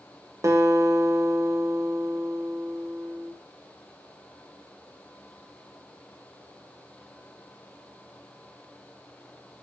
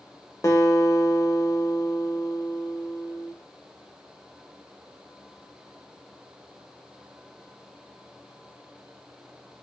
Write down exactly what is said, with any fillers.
(no speech)